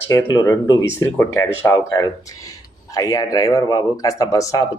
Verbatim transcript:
చేతులు రెండు విసిరి కొట్టాడు షావుకారు. అయ్యా డ్రైవర్ బాబు, కాస్త బస్సు ఆపు